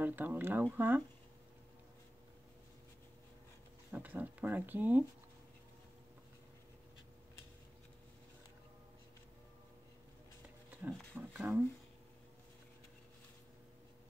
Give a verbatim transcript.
Insertamos la aguja, la pasamos por aquí, por acá,